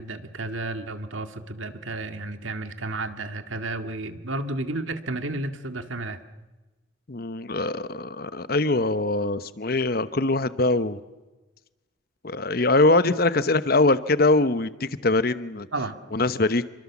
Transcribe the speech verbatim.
تبدأ بكذا، لو متوسط تبدأ بكذا، يعني تعمل كام عدة هكذا، وبرضه بيجيب لك التمارين اللي انت تقدر تعملها. مم، آه، ايوه اسمه ايه كل واحد بقى و... و- يقعد يسألك أسئلة في الأول كده ويديك التمارين طبعا. مناسبة ليك.